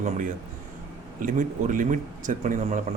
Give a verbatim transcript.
முடியாது. லிமிட் ஒரு limit set பண்ணி நம்மளால் பண்ண